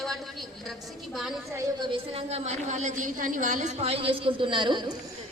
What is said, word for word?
Drugs కి బానిస అయ్యి ఒక వ్యసనంగా మరి వాళ్ళ జీవితాన్ని వాళ్ళే స్పాయిల్ చేసుకుంటున్నారు.